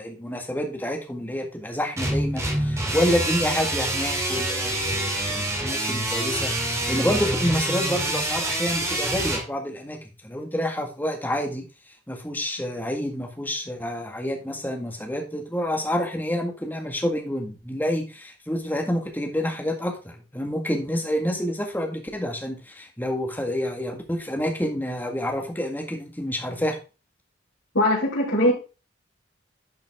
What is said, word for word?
المناسبات بتاعتهم اللي هي بتبقى زحمة دايمًا، والّا الدنيا هادية هناك وال الأماكن كويسة؟ لإن برضه في المناسبات برضه الأسعار أحيانًا بتبقى غالية في بعض الأماكن، فلو أنتِ رايحة في وقت عادي ما فيهوش عيد، ما فيهوش أعياد مثلًا، مناسبات، بتبقى الأسعار حنينة ممكن نعمل shopping ونلاقي الفلوس بتاعتنا ممكن تجيب لنا حاجات أكتر، تمام، ممكن نسأل الناس اللي سافروا قبل كده عشان لو خ ي ياخدوكِ في أماكن أو يعرّفوكِ أماكن أنتِ مش عارفاها. وعلى فكرة كمان